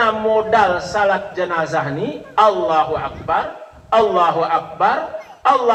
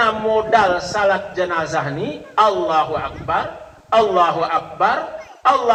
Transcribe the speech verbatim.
modal salat jenazah ni Allahu Akbar, Allahu Akbar, Allah